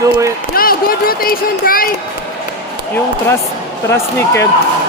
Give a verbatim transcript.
Do it. No, good rotation, Bri. Yung trust, trust ni Kev.